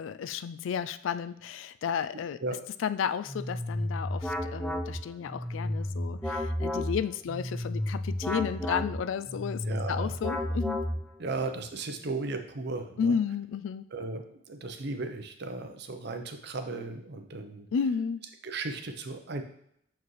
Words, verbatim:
äh, ist schon sehr spannend. Da, äh, Ja. ist es dann da auch so, dass dann da oft äh, da stehen ja auch gerne so, äh, die Lebensläufe von den Kapitänen dran oder so. Ist das da auch Ja. so? Mhm. Ja, das ist Historie pur, ne? Mhm, mhm. Äh, das liebe ich, da so reinzukrabbeln und dann Mhm. bisschen Geschichte zu ein